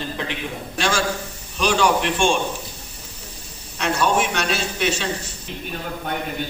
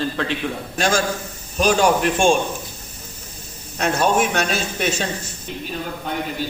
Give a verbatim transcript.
in particular, never heard of before, and how we manage patients in our fight against